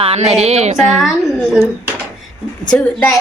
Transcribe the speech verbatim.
อันไหนดิชื่อได้